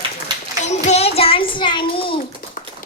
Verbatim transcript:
என் பேர் ஜான்ஸ் ராணி.